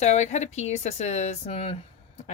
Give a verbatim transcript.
So I cut a piece. This is... Mm,